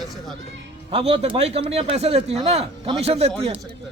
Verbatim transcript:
हाँ वो भाई कंपनियां पैसे देती है ना, कमीशन देती है।